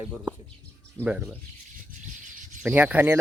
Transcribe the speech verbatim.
बरोबर. बरं बरं. पण ह्या खाण्याला